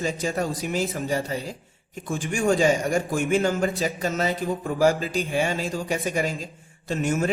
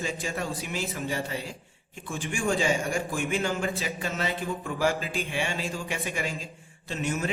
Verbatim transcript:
lecture था उसी में ही समझा था ये कि कुछ भी हो जाए, अगर कोई भी नंबर चेक करना है कि वो प्रोबेबिलिटी है या नहीं तो वो कैसे करेंगे, तो न्यूमरेटर